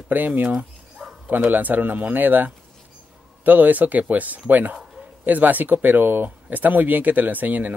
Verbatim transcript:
premio, cuándo lanzar una moneda, todo eso que pues bueno, es básico, pero está muy bien que te lo enseñen en